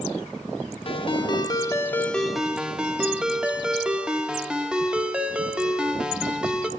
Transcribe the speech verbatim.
(no speech)